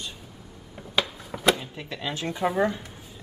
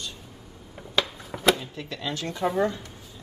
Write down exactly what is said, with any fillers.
We're going to take the engine cover